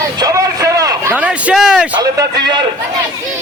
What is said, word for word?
সবার সেরা ধানের শেষ খালেদা জিয়ার